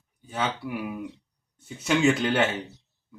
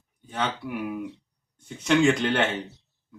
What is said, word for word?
ह्या शिक्षण घेतलेले आहे,